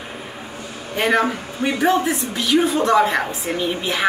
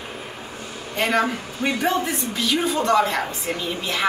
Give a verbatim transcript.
And um, we built this beautiful doghouse. I mean, we have